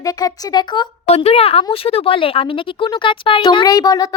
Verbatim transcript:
দেখাচ্ছে দেখো। বন্ধুরা আম্মু শুধু বলে আমি নাকি কোনো কাজ পারি না, তোমরাই বলো তো।